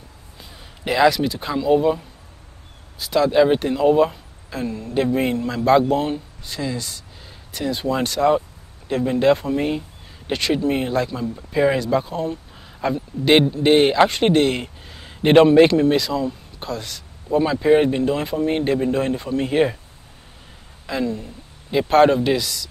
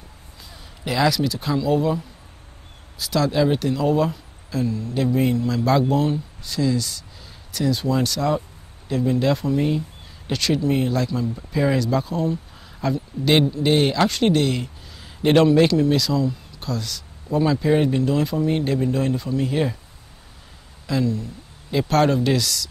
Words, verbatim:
They asked me to come over, start everything over, and they've been my backbone since things went out. They've been there for me. They treat me like my parents back home. I've, they, they actually they, they don't make me miss home, because what my parents been doing for me, they've been doing it for me here, and they're part of this